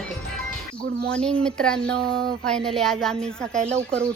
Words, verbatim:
Good morning मित्रांनो. Finally आज आम्ही सकाळी लवकर उठ